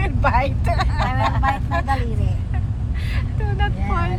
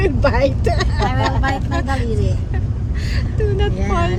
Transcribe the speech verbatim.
Bite. I will bite my daliri. Do not yeah, fall